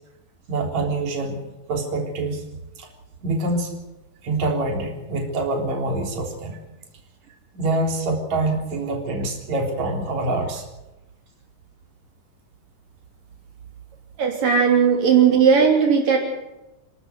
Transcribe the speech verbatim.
the unusual perspectives becomes intertwined with our memories of them. They are subtle fingerprints left on our hearts. Yes, and in the end, we can